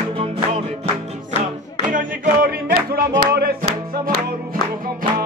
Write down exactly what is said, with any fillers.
tu non vuole più chissà. In ogni gol rimetto l'amore, senza amore un suo compagno.